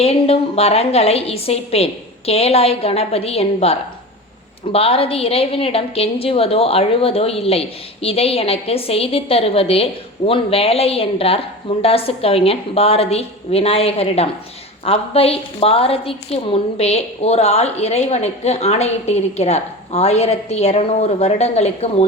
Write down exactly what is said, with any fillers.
வேண்டும் வரங்களை இசைப்பேன் கேளாய் கணபதி என்பார். பாரதி இறைவனிடம் கெஞ்சுவதோ அழுவதோ இல்லை, இதை எனக்கு செய்து தருவது உன் வேலை என்றார் முண்டாசு கவிஞன் பாரதி விநாயகரிடம். அவ்வை பாரதிக்கு முன்பே ஒரு ஆள் இறைவனுக்கு ஆணையிட்டு இருக்கிறார். ஆயிரத்தி இருநூறு வருடங்களுக்கு முன்